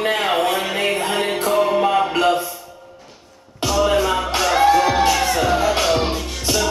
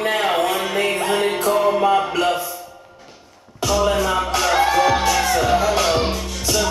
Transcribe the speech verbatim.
Now one eight hundred call my bluff. Call that my bluff.